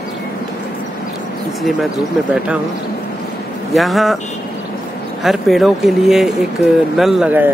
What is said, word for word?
इसलिए मैं धूप में बैठा हूँ। यहाँ हर पेड़ों के लिए एक नल लगाया